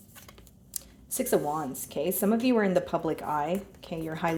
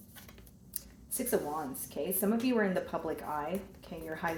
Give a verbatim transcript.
Six of Wands, okay? Some of you are in the public eye, okay? You're highly